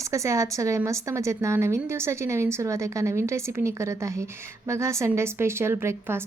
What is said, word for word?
कसे आहात सगळे? मस्त मजेत ना? नवीन दिवसाची नवीन सुरुवात एका नवीन रेसिपीने करत आहे बघा. Sunday special breakfast.